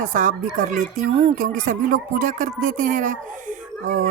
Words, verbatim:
साफ भी कर लेती हूँ, क्योंकि सभी लोग पूजा कर देते हैं और